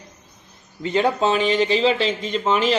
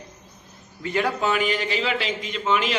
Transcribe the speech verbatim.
ਵੀ ਜਿਹੜਾ ਪਾਣੀ ਹੈ ਜੇ ਕਈ ਵਾਰ ਟੈਂਕੀ 'ਚ ਪਾਣੀ